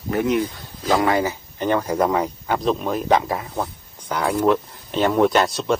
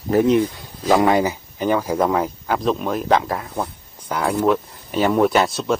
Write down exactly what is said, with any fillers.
Nếu như dòng này này, anh em có thể dòng này áp dụng với đạm cá, hoặc giá anh mua anh em mua chai Super